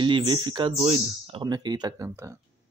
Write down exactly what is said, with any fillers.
Ele vê ficar doido. Olha como é que ele tá cantando.